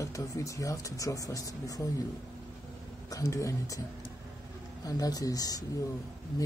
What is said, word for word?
Out of it, you have to draw first before you can do anything, and that is your